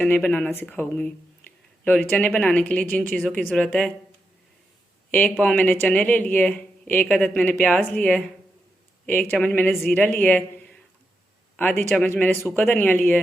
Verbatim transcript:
चने बनाना सिखाऊंगी। लो जी, चने बनाने के लिए जिन चीज़ों की ज़रूरत है, एक पाव मैंने चने ले लिए, एक अदद मैंने प्याज लिया है, एक चम्मच मैंने ज़ीरा लिया है, आधी चम्मच मैंने सूखा धनिया लिया है,